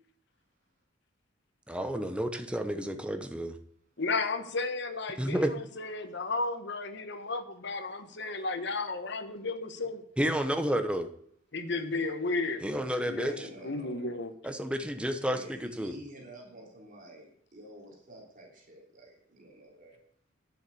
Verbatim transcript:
I don't know no T-top niggas in Clarksville. Nah, I'm saying like Demon said the homegirl hit him up about him. I'm saying like y'all don't rock with them or something. He don't know her though. He just being weird. He don't know that bitch. Mm-hmm. That's some bitch he just started speaking to. He hit up on some like, yo, what's up type shit. Like, you don't know that.